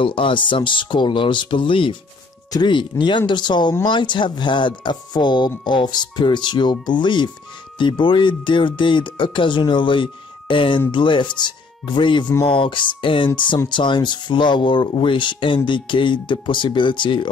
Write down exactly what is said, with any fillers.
as some scholars believe. three. Neanderthals might have had a form of spiritual belief. They buried their dead occasionally and left grave marks and sometimes flowers which indicate the possibility